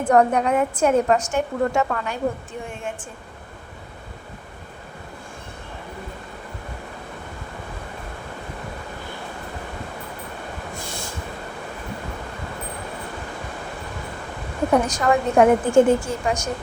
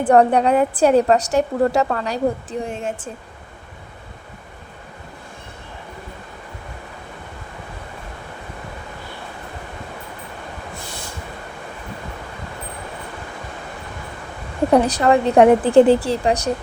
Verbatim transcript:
জল দেখা যাচ্ছে আর এপাশটায় পুরোটা পানায় ভর্তি হয়ে গেছে। এখানে সবাই বিকালের দিকে দেখি এই পাশে